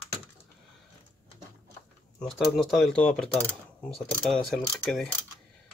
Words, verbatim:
No está, no está del todo apretado. Vamos a tratar de hacerlo que quede